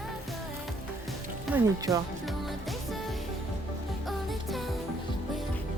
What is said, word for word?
Ну нічого.